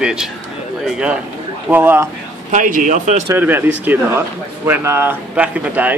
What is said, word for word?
Bitch. There you go. Well, uh, Paigey, I first heard about this kid, right, when uh, back in the day,